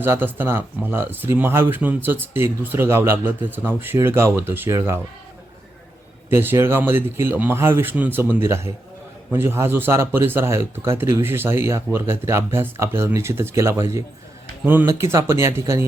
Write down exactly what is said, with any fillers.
जात असताना मला श्री महाविष्णूंचंच एक दुसरं गाव लागलं, त्याचं नाव शेळगाव होतं. शेळगाव, त्या शेळगावमध्ये देखील महाविष्णूंचं मंदिर आहे. म्हणजे हा जो सारा परिसर आहे तो काहीतरी विशेष आहे, यावर काहीतरी अभ्यास आपल्याला निश्चितच केला पाहिजे. म्हणून नक्कीच आपण या ठिकाणी